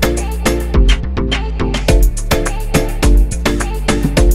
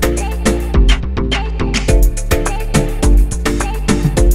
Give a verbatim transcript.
(no speech)